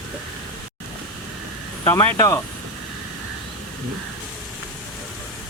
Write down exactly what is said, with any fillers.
tomato